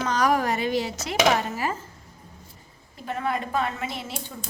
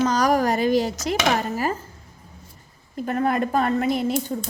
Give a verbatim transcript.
மாவை வரவியாச்சு பாருங்கள். இப்போ நம்ம அடுப்பை ஆன் பண்ணி எண்ணெயை சூடு